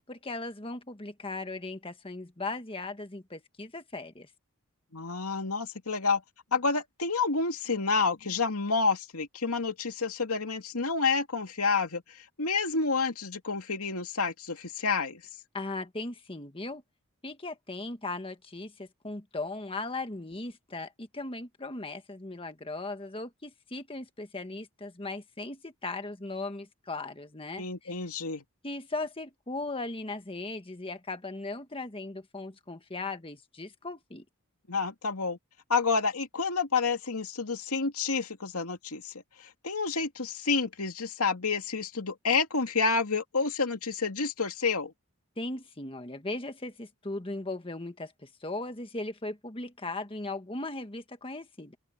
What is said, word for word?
Porque elas vão publicar orientações baseadas em pesquisas sérias. Ah, nossa, que legal. Agora, tem algum sinal que já mostre que uma notícia sobre alimentos não é confiável, mesmo antes de conferir nos sites oficiais? Ah, tem sim, viu? Fique atenta a notícias com tom alarmista e também promessas milagrosas ou que citam especialistas, mas sem citar os nomes claros, né? Entendi. Se só circula ali nas redes e acaba não trazendo fontes confiáveis, desconfie. Ah, tá bom. Agora, e quando aparecem estudos científicos na notícia? Tem um jeito simples de saber se o estudo é confiável ou se a notícia distorceu? Tem sim, olha, veja se esse estudo envolveu muitas pessoas e se ele foi publicado em alguma revista conhecida.